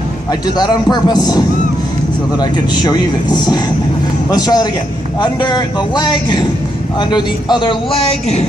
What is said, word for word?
I did that on purpose so that I could show you this. Let's try that again. Under the leg, under the other leg.